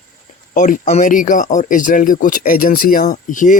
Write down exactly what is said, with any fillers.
और अमेरिका और इजराइल के कुछ एजेंसियां ये